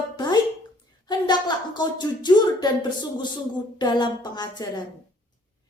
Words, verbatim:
baik, hendaklah engkau jujur dan bersungguh-sungguh dalam pengajaran.